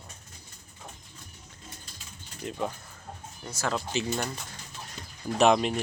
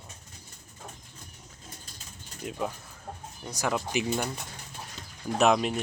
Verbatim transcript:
Diba? Ang sarap tignan. Ang dami nila.